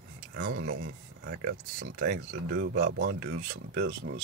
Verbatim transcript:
I don't know. I got some things to do, but I want to do some business.